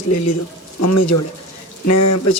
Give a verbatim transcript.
લઈ લીધો મમ્મી જોડે ને પછી